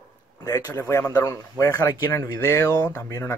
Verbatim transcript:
De hecho les voy a mandar un... voy a dejar aquí en el video también una